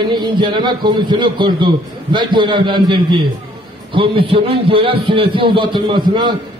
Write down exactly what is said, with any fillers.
İnceleme komisyonu kurdu ve görevlendirdi. Komisyonun görev süresi uzatılmasına